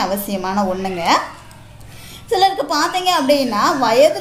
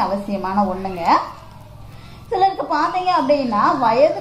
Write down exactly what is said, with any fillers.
அவசியமான ஒண்ணுங்க. சிலருக்கு பாத்தீங்க அப்படின்னா வயது